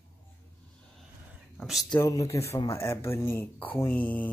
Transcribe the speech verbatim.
I'm still looking for my ebony queen.